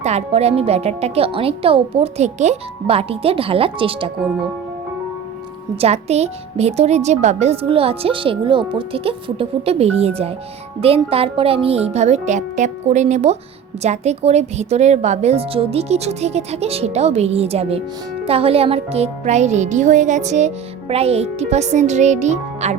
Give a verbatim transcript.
তারপরে আমি ব্যাটারটাকে অনেকটা ওপর থেকে বাটিতে ঢালার চেষ্টা করব, যাতে ভেতরের যে বাবলসগুলো আছে সেগুলো ওপর থেকে ফুটে ফুটে বেরিয়ে যায়। দেন তারপরে আমি এইভাবে ট্যাপ ট্যাপ করে নেব, যাতে করে ভেতরের বাবলস যদি কিছু থেকে থাকে সেটাও বেরিয়ে যাবে। তাহলে আমার কেক প্রায় রেডি হয়ে গেছে, প্রায় এইট্টি পারসেন্ট রেডি। আর